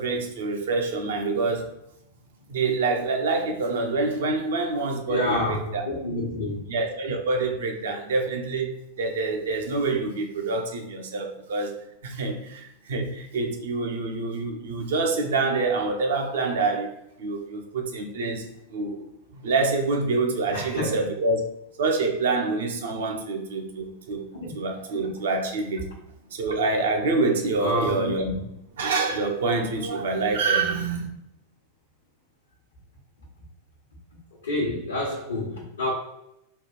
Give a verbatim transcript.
breaks to refresh your mind because they like like, like it or not, when when when one's body breaks Yeah, down, definitely. yes, when your body breaks down, definitely there, there, there's no way you'll be productive yourself because it you you you you you just sit down there and whatever plan that you you you've put in place you let's say won't be able to achieve itself because such a plan will need someone to to to to to, uh, to, to achieve it. So I agree with your your your Um, your point which you highlighted. okay, that's cool. Now,